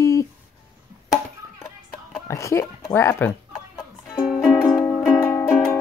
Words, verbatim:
I can't. What happened?